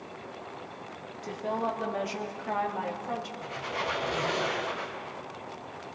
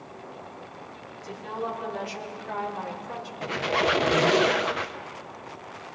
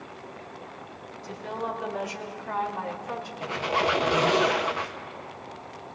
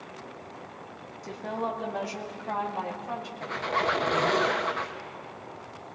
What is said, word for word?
To fill up the measure of crime, I approached him.